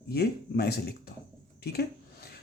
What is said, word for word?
ये मैं इसे लिखता हूँ, ठीक है।